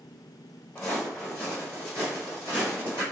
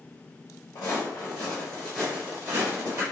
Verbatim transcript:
(no speech)